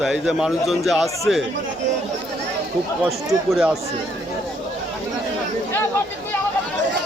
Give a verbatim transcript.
এই যে মানুষজন যে আসছে খুব কষ্ট করে আসছে।